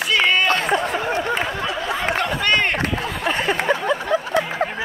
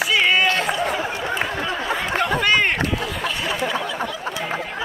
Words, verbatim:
Shit!